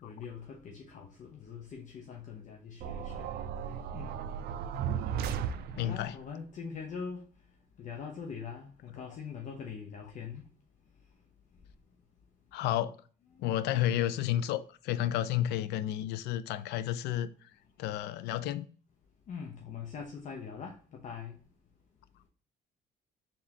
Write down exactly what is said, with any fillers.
我也没有特别去考试，我只是兴趣上跟人家去学一学。嗯，明白。我们今天就聊到这里啦，很高兴能够跟你聊天。好，我待会也有事情做，非常高兴可以跟你就是展开这次的聊天。嗯，我们下次再聊啦，拜拜。